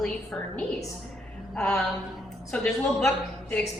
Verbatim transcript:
for needs. Um, so there's a little book that explains